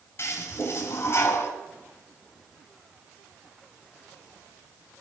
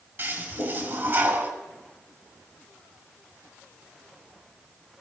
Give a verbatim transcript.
(no speech)